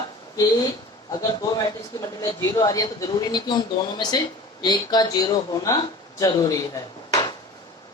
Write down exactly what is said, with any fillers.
कि अगर दो मैट्रिक्स की मल्टीप्लाई जीरो आ रही है तो जरूरी नहीं कि उन दोनों में से एक का जीरो होना जरूरी है।